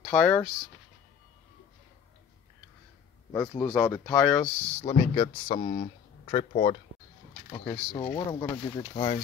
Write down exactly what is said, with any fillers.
tires. Let's lose out the tires. Let me get some tripod. Okay, so what I'm gonna give you guys